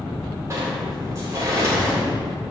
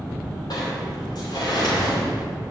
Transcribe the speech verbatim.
(no speech)